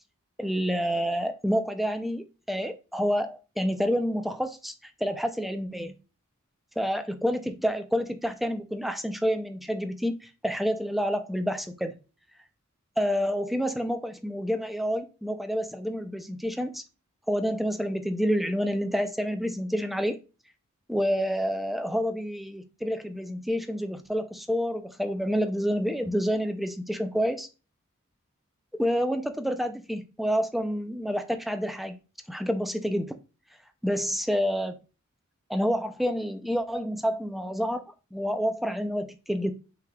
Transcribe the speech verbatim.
ال الموقع ده يعني آآ هو يعني تقريبًا متخصص في الأبحاث العلمية، فالquality بتاع الquality بتاعته يعني بيكون أحسن شوية من ChatGPT في الحاجات اللي لها علاقة بالبحث وكده. آآ وفي مثلًا موقع اسمه Gamma إيه آي الموقع ده باستخدمه للpresentations هو ده أنت مثلًا بتدّي له العنوان اللي أنت عايز تعمل presentation عليه، وهو بيكتب لك الpresentations وبيختار لك الصور وبيخ وبيعمل لك design design للpresentation كويس. و وأنت تقدر تعدّل فيه، وأصلًا ما باحتاجش أعدّل حاجة، حاجات بسيطة جدًا. بس يعني هو حرفيًا الإيه آي من ساعة ما ظهر هو وفّر علينا وقت كتير جدًا.